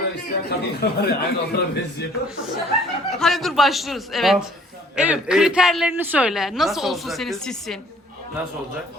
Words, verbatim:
İsteyen kadınlar var ya, aynı onlara benziyor. Hadi dur başlıyoruz. Evet. Evet, evet kriterlerini söyle. Nasıl, Nasıl olsun senin sisin? Nasıl olacak?